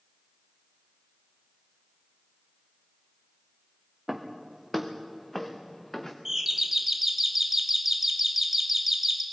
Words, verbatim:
(no speech)